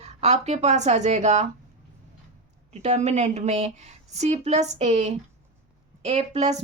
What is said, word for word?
आपके पास आ जाएगा डिटर्मिनेंट में सी प्लस ए, ए प्लस